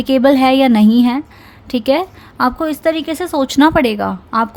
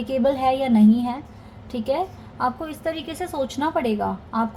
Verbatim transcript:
Applicable है या नहीं है, ठीक है। आपको इस तरीके से सोचना पड़ेगा। आपको